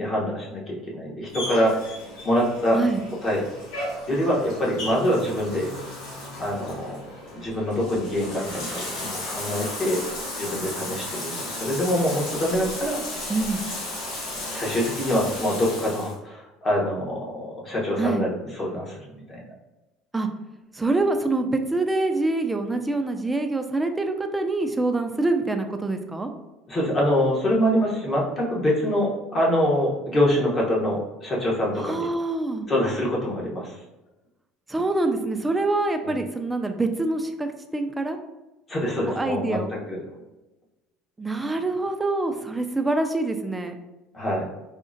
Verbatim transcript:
判断しなきゃいけないんで、人からもらった答えよりはやっぱりまずは自分であの自分のどこに原因があるのか考えて自分で試してみる。それでももう本当ダメだったら、うん、最終的にはもうどこかのあの社長さんに相談するみたいな。あ、それはその別で自営業同じような自営業されてる方に商談するみたいなことですか？そうです。あの、それもありますし、全く別の、あの、業種の方の社長さんとかにはあ。相談することもあります。そうなんですね。それはやっぱりそのなんだろう、別の視覚視点からこうそうですそうです。もうアイデアを。全く。なるほど、それ素晴らしいですね。はい。